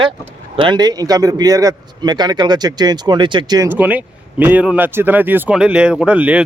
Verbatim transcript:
రండి, ఇంకా మీరు క్లియర్గా మెకానికల్గా చెక్ చేయించుకోండి. చెక్ చేయించుకొని మీరు నచ్చితేనే తీసుకోండి, లేదు కూడా లేదు.